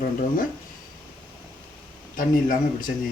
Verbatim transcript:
பண்ணுறவங்க தண்ணி இல்லாமல் இப்படி செஞ்சு